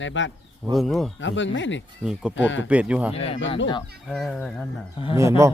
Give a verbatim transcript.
ในบ้านเบิ่งรู้เอาเบิ่งแม่นี่นี่กดโปดกดเป็ดอยู่ฮะเบิ่งลูกเออนั่นน่ะแม่นบ่